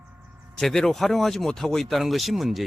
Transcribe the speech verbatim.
제대로 활용하지 못하고 있다는 것이 문제입니다.